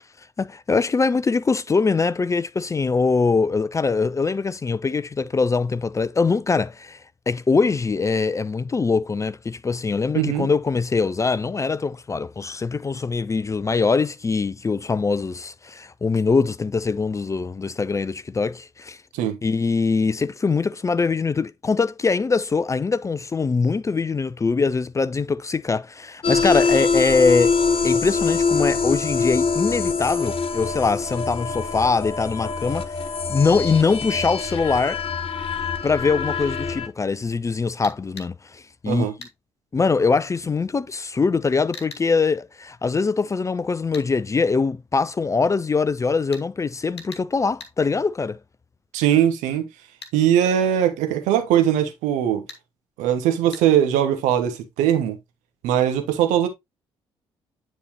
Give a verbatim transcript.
Eu acho que vai muito de costume, né? Porque, tipo assim, o. eu- Cara, eu, eu lembro que assim, eu peguei o TikTok pra usar um tempo atrás. Eu não, cara. É que hoje é, é muito louco, né? Porque, tipo assim, eu lembro que quando Uhum. eu comecei a usar, não era tão acostumado. Eu cons- sempre consumi vídeos maiores que, que os famosos um minuto, os trinta segundos do, do Instagram e do TikTok. Sim. E sempre fui muito acostumado a ver vídeo no YouTube. Contanto que ainda sou, ainda consumo muito vídeo no YouTube, às vezes pra desintoxicar. Mas, cara, é, é, é impressionante como é hoje em dia é inevitável eu, sei lá, sentar no sofá, deitar numa cama não, e não puxar o celular pra ver alguma coisa do tipo, cara. Esses videozinhos rápidos, mano. E, Aham. mano, eu acho isso muito absurdo, tá ligado? Porque eh, às vezes eu tô fazendo alguma coisa no meu dia a dia, eu passam horas e horas e horas e eu não percebo porque eu tô lá, tá ligado, cara? Sim, sim. E é, é aquela coisa, né? Tipo, eu não sei se você já ouviu falar desse termo, mas o pessoal tá usando